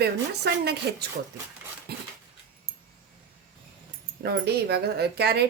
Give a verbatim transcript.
ಬೇವನ್ನ ಸಣ್ಣಗೆ ಹೆಚ್ಕೋತೀವಿ ನೋಡಿ. ಇವಾಗ ಕ್ಯಾರೆಟ್